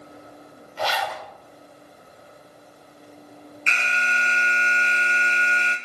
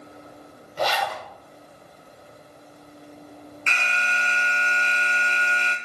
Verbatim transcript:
(no speech)